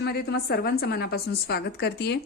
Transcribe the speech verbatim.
मध्ये तुम्हा सर्वांचं मनापासून स्वागत करतेय।